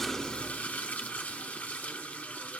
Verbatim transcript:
(no speech)